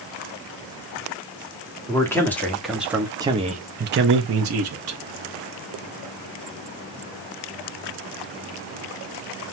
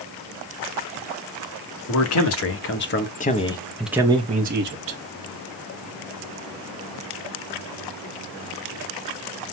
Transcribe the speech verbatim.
The word chemistry comes from chemi, and chemi means Egypt.